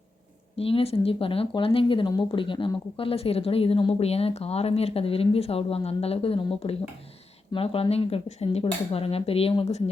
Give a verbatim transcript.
நீங்களே செஞ்சு பாருங்கள். குழந்தைங்க இது ரொம்ப பிடிக்கும். நம்ம குக்கரில் செய்கிறதோட இது ரொம்ப பிடிக்கும். ஏன்னா காரமே இருக்காது, விரும்பி சாப்பிடுவாங்க. அந்தளவுக்கு இது ரொம்ப பிடிக்கும். நம்மளால் குழந்தைங்களுக்கு செஞ்சு கொடுத்து பாருங்கள். பெரியவங்களுக்கும் செஞ்சு